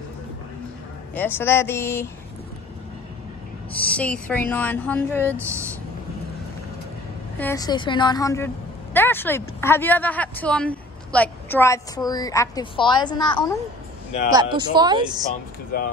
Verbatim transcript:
Yeah, so they're the C three nine hundreds. Yeah, C three nine hundred. They're actually, have you ever had to um like drive through active fires and that on them? No, like bushfires? Because um